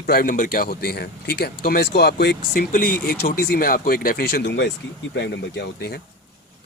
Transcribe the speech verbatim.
Prime number क्या होते हैं, ठीक है। तो मैं इसको आपको एक सिंपली एक छोटी सी मैं आपको एक डेफिनेशन दूंगा इसकी कि प्राइम नंबर क्या होते हैं।